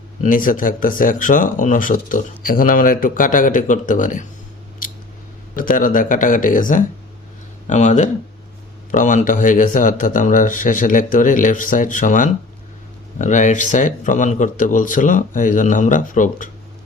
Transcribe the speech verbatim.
নিচে থাকতেছে একশো উনসত্তর। এখন আমরা একটু কাটাকাটি করতে পারি। তেরো দা কাটাকাটি গেছে, আমাদের প্রমাণটা হয়ে গেছে। অর্থাৎ আমরা শেষে লিখতে পারি লেফট সাইড সমান রাইট সাইড। প্রমাণ করতে বলছিল, এই জন্য আমরা প্রুভড।